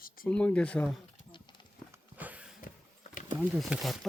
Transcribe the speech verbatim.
꿀멍 돼서 앉아서 갔다